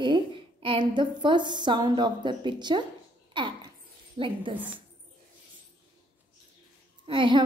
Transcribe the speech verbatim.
A and the first sound of the picture A, like this. I have